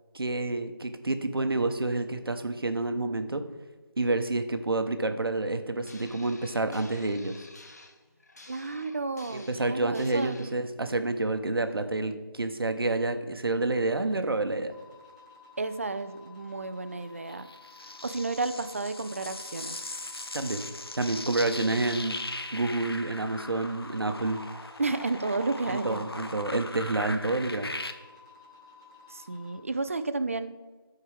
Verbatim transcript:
qué, qué, qué tipo de negocio es el que está surgiendo en el momento y ver si es que puedo aplicar para el- este presente y cómo empezar antes de ellos. Y Claro, empezar yo claro, antes de ellos, eso. entonces hacerme yo el que de la plata y el quien sea que haya sido el de la idea, le robe la idea. Esa es muy buena idea. O si no, ir al pasado y comprar acciones. También, también comprar acciones en Google, en Amazon, en Apple, En todo lo que en haya. todo, en todo, en Tesla, en todo, literal. Sí, y vos sabés que también